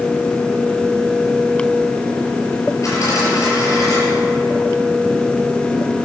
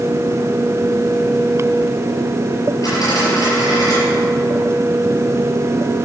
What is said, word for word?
(no speech)